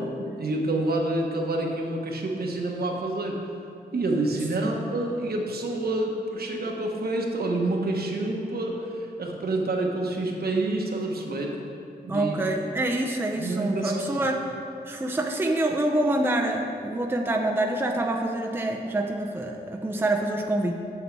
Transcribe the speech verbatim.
E o Calvário que o cachorro ensina-me lá a fazer. E ele ensinava, e a pessoa, depois chega para a festa, olha, uma cachupa a representar aqueles X P I, estás a perceber? Ok, é isso, é isso. A pessoa esforçar. Sim, eu, eu vou mandar, vou tentar mandar, eu já estava a fazer até, já estive a, a começar a fazer os convites.